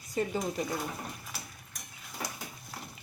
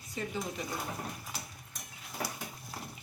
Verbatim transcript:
সেদ্ধ হতে দেবো।